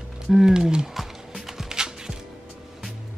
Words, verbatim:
Mm.